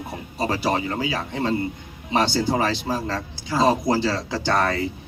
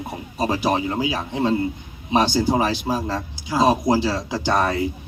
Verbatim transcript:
ของอบจ.อยู่แล้วไม่อยากให้มันมาเซ็นทรัลไลซ์มากนะก็ควรจะกระจาย